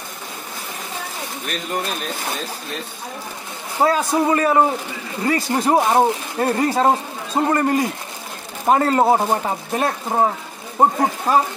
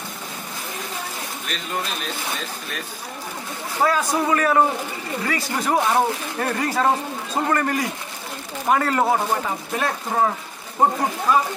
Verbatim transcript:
less লোনে less less less কই আসল বলি আৰু রিক্স লুছো আৰু এই রিক্স আৰু চুল বলি মিলি পানীৰ লগত হ'ব এটা বেলেগ ধৰণৰ ফুট ফুট